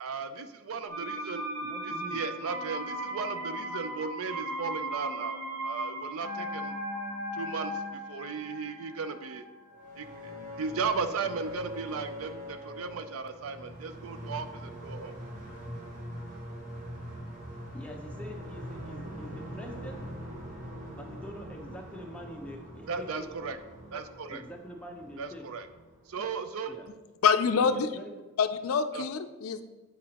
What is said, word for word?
Uh, this is one of the reasons, this, yes, not to him. This is one of the reasons Bonmel is falling down now. Uh, it will not take him two months before he, he, he gonna be, he, his job assignment gonna be like the Doctor Riek Machar assignment, just go to office and go home. Yes, he said he's, he's, he's the president, but he don't know exactly money in the... That, that's correct, that's correct. Exactly money in the That's state. correct. So, so... Yes. But you know, the, but you know, Kir is...